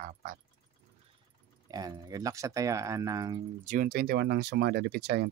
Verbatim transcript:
apat. Yan, good luck sa tayaan ng June twenty-one ng sumada, dipit sa yung